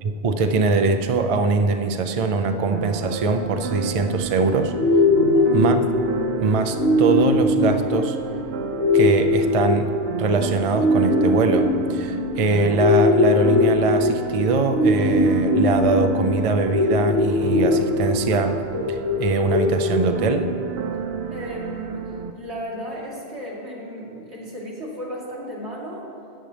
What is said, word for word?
Usted tiene derecho a una indemnización, a una compensación por seiscientos euros, más, más todos los gastos que están relacionados con este vuelo. Eh, la, la aerolínea la ha asistido, eh, le ha dado comida, bebida y asistencia, eh, una habitación de hotel. Eh, la verdad es que el servicio fue bastante malo.